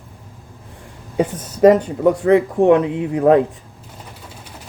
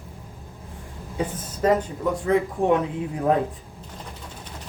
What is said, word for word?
It's a suspension. It looks very cool under U V light.